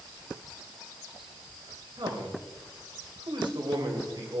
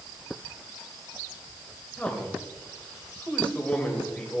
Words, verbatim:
Tell me, who is the woman with the